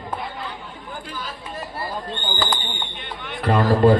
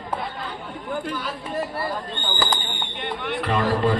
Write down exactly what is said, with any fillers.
ground number